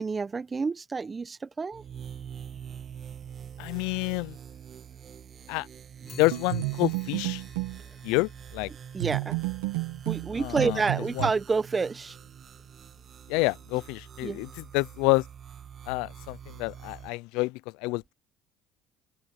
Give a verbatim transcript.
Any other games that you used to play? I mean, uh, there's one called Fish here. Like, Yeah, we we played uh, that. there's We one. call it Go Fish. Yeah, yeah, Go Fish. It, Yeah. it, that was uh something that I, I enjoyed because I was